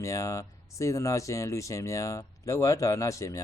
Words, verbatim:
များစေတနာရှင်လူရှင်များလောကဒါနရှင်များ